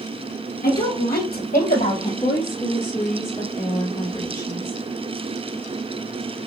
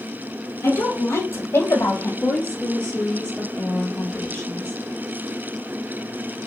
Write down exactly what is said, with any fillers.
I don't like to think about it. Boys in a series of error foundations.